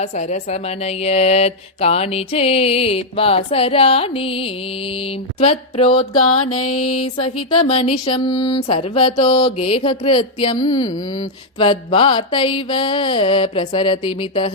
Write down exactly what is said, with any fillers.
सरसमनयत् कानि चेत् वासराणि त्वत्प्रोद्गानैः सहितमनिशं सर्वतो गेहकृत्यं त्वद्वार्तैव प्रसरति मितः